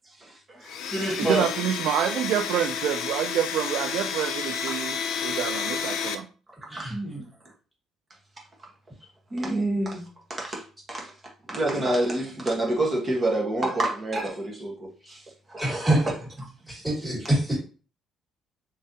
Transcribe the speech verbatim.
Finish then I finish my I even get friends sef I get friends I get friends wey dey say so that na make I tell am. Yeah, na if na because of Cape Verde I go wan come America for this World Cup.